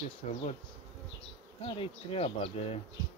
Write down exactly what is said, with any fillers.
Ce să văd care-i treaba de